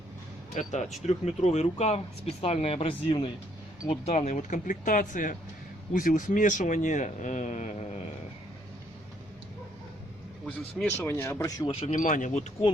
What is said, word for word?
Это четырехметровый рукав, специальный абразивный. Вот данная вот комплектация. Узел смешивания. Узел смешивания. Обращу ваше внимание, вот кон.